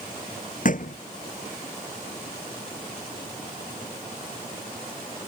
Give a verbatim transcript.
(no speech)